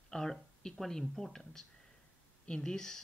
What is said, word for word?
are equally important. In this